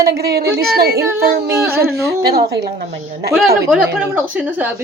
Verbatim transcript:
nagre-release ng information. Ano? Pero okay lang naman yun. Wala, na, wala pa naman ako sinasabi